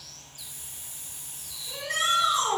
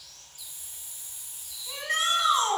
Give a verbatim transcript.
(no speech)